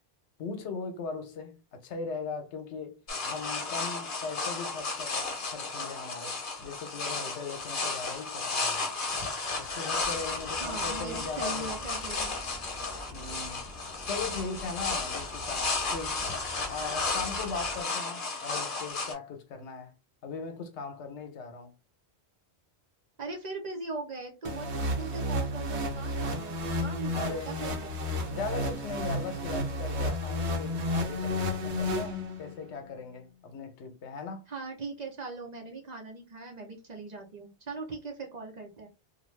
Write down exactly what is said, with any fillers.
पूछ लो एक बार उससे, अच्छा ही रहेगा, क्योंकि हम कम पैसे भी खर्च कर खर्च किए हमारे, जैसे कि अगर होटल रेस्टोरेंट का ज़्यादा ही खर्च होगा, उसके वजह से मुझे कम पैसे में ज़्यादा। चलो ठीक है ना, फिर शाम को बात करते हैं और उसको क्या कुछ करना है। अभी मैं कुछ काम करने ही जा रहा हूँ। अरे फिर बिजी हो गए तो बहुत मुश्किल से कॉल कर रहे हो। ज़्यादा कुछ नहीं है, बस लंच करके कैसे क्या करेंगे अपने ट्रिप पे, है ना। हाँ ठीक है चलो, मैंने भी खाना नहीं खाया, मैं भी चली जाती हूँ। चलो ठीक है फिर कॉल करते हैं।